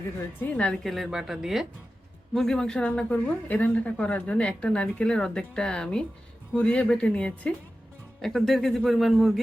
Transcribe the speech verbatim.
করেছি নারকেলের বাটা দিয়ে মুরগি মাংস রান্না করব। এই রান্নাটা করার জন্য একটা নারকেলের অর্ধেকটা আমি কুড়িয়ে বেটে নিয়েছি। একটা দেড় কেজি পরিমাণ মুরগি